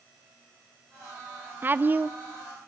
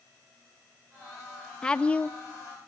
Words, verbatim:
Have you?